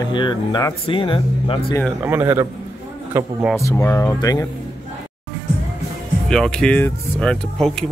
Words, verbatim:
Here, not seeing it, not seeing it. I'm gonna head up a couple malls tomorrow. Dang it. If y'all kids are into Pokemon.